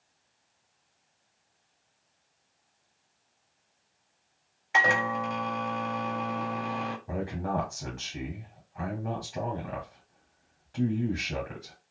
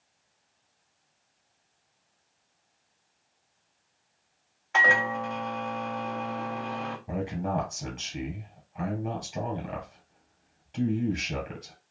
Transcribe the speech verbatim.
"I cannot," said she. "I am not strong enough. Do you shut it."